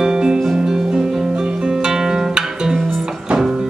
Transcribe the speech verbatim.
(no speech)